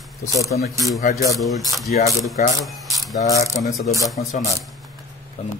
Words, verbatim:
Estou soltando aqui o radiador de água do carro da condensador do ar-condicionado.